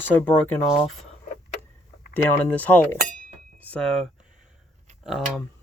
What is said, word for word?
also broken off down in this hole. So um,